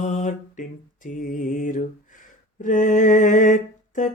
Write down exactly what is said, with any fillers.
പാട്ടിൻ തീരു രക്ത